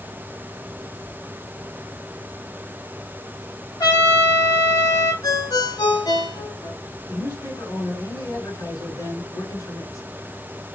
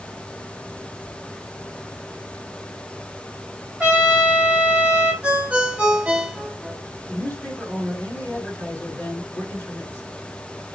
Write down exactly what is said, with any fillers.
The newspaper owner and the advertiser then were intimate.